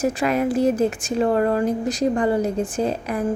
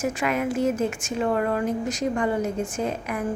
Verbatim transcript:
trial দিয়ে দেখছিল, ওর অনেক বেশি ভালো লেগেছে অ্যান্ড